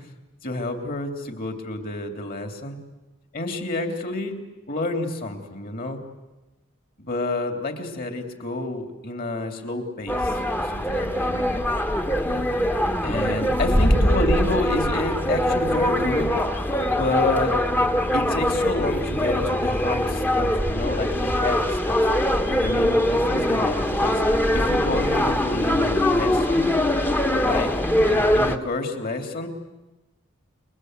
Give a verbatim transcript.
to help her to go through the, the lesson. And she actually learned something, you know? But like I said, it go in a slow pace most of the time. And I think Duolingo is a- actually very good, but it takes so long to get into the right stuff, you know, like the right stuff. I mean, if it's like, because if you go in the, in the lesson, like in the course lesson,